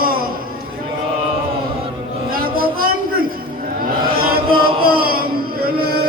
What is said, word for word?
Ne babam gül, ne babam gül.